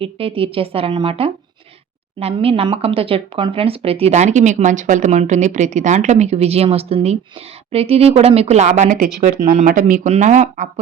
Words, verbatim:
ఇట్టే తీర్చేస్తారనమాట. నమ్మి నమ్మకంతో చెప్పుకోండి ఫ్రెండ్స్. ప్రతి దానికి మీకు మంచి ఫలితం ఉంటుంది, ప్రతి దాంట్లో మీకు విజయం వస్తుంది, ప్రతిదీ కూడా మీకు లాభాన్ని తెచ్చిపెడుతుంది అనమాట. మీకున్న అప్పు